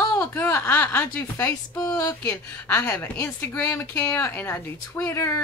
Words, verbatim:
Oh, girl, I, I do Facebook, and I have an Instagram account, and I do Twitter.